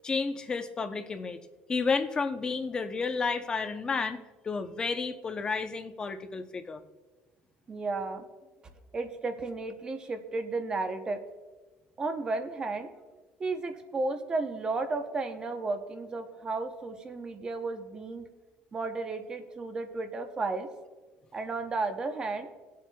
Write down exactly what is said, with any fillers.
changed his public image. He went from being the real life Iron Man to a very polarizing political figure. Yeah, it's definitely shifted the narrative. On one hand, he's exposed a lot of the inner workings of how social media was being moderated through the Twitter files, and on the other hand,